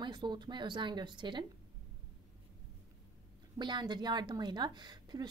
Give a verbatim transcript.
soğutmaya özen gösterin. Blender yardımıyla pürüz